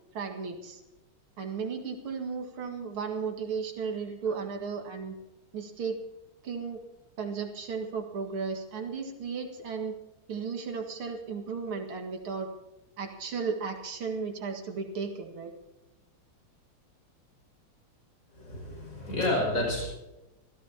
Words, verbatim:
fragments. And many people move from one motivational reel to another and mistaking consumption for progress. And this creates an illusion of self improvement and without actual action which has to be taken, right? Yeah, that's